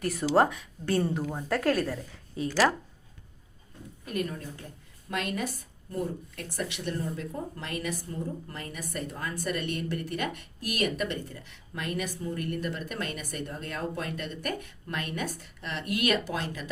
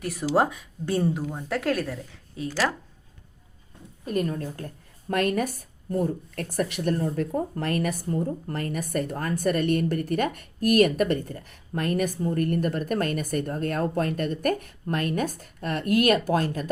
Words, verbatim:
ಗುರುತಿಸುವ ಬಿಂದು ಅಂತ ಕೇಳಿದ್ದಾರೆ. ಈಗ ಇಲ್ಲಿ ನೋಡಿ ಮಕ್ಕಳೇ, ಮೈನಸ್ ಮೂರು ಎಕ್ಸ್ ಅಕ್ಷದಲ್ಲಿ ನೋಡಬೇಕು. ಮೈನಸ್ ಮೂರು ಮೈನಸ್ ಐದು ಆನ್ಸರಲ್ಲಿ ಏನು ಬರೀತೀರಾ? ಇ ಅಂತ ಬರೀತೀರಾ. ಮೈನಸ್ ಮೂರು ಇಲ್ಲಿಂದ ಬರುತ್ತೆ, ಮೈನಸ್ ಐದು ಆಗ ಯಾವ ಪಾಯಿಂಟ್ ಆಗುತ್ತೆ? ಮೈನಸ್ ಇ ಪಾಯಿಂಟ್ ಅಂತ